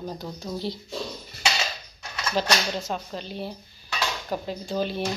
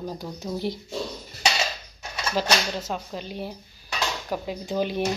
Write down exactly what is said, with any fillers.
मैं धो दूँगी। बर्तन पूरा साफ़ कर लिए, कपड़े भी धो लिए।